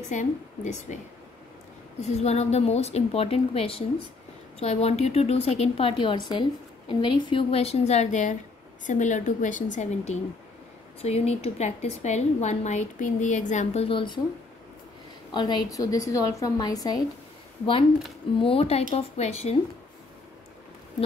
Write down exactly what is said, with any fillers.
exam this way. This is one of the most important questions. So I want you to do second part yourself, and very few questions are there similar to question seventeen. So you need to practice well. One might be in the examples also. Alright, so this is all from my side. One more type of question